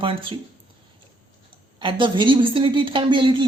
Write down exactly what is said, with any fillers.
point three. At the very vicinity, it can be a little